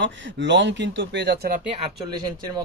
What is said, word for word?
long কিন্তু পেয়ে যাচ্ছেন আপনি আটচল্লিশ ইঞ্চির